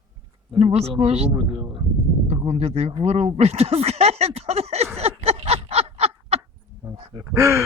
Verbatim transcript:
Не воскочно. Так он где-то их вырвал, блядь, таскает.